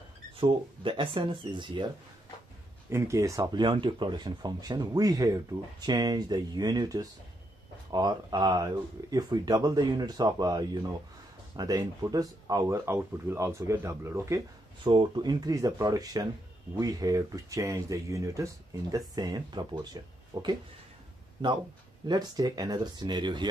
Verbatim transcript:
So the essence is here. In case of Leontief production function, we have to change the units, or uh, if we double the units of uh, you know uh, the inputs, our output will also get doubled. Okay, so to increase the production, we have to change the units in the same proportion. Okay, now let's take another scenario here.